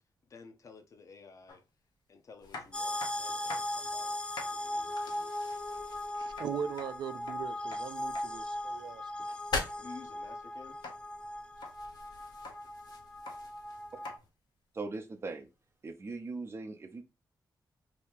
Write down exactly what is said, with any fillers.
then tell it to the A I and tell it what you want. And where do I go to do that? Because I'm new to this A I stuff. You using Mastercam? So this is the thing. If you're using, if you